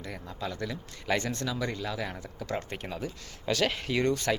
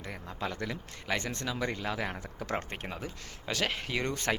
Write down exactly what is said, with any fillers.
എന്നാൽ പലതിലും licence number ഇല്ലാതെയാണ് ഇതൊക്കെ പ്രവർത്തിക്കുന്നത്. പക്ഷേ ഈ ഒരു സൈറ്റ്